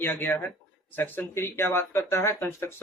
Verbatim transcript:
किया गया है। सेक्शन थ्री क्या बात करता है, कंस्ट्रक्शन